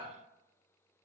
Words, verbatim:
(no speech)